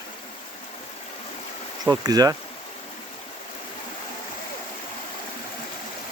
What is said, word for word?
Çok güzel.